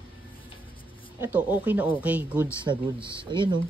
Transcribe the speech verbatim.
Ito, okay na okay. Goods na goods. Ayan o.